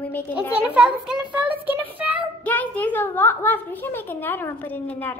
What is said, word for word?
We make another It's gonna one. fall, it's gonna fall, it's gonna fall. Guys, there's a lot left. We can make another one, put in another